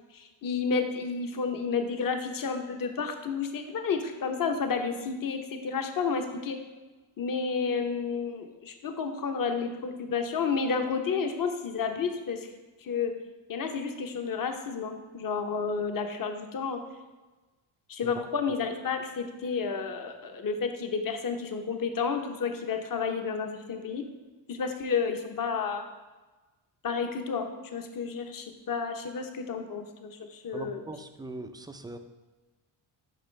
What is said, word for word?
Ils mettent ils font ils mettent des graffitis un peu de partout, c'est pas des trucs comme ça, soit dans les cités, et cetera. Je sais pas comment expliquer. Mais euh, je peux comprendre les préoccupations, mais d'un côté, je pense qu'ils abusent parce que il y en a, c'est juste question de racisme, hein. Genre, euh, la plupart du temps, je sais pas pourquoi, mais ils n'arrivent pas à accepter euh, le fait qu'il y ait des personnes qui sont compétentes ou soit qui veulent travailler dans un certain pays, juste parce qu'ils euh, ils sont pas pareils que toi. Tu vois ce que je veux dire? Je sais pas, je sais pas ce que t'en penses, toi, sur ce. Alors, je pense que ça, ça